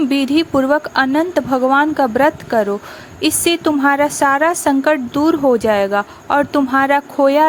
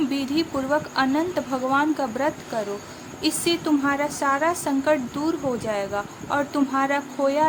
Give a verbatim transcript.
विधि पूर्वक अनंत भगवान का व्रत करो, इससे तुम्हारा सारा संकट दूर हो जाएगा और तुम्हारा खोया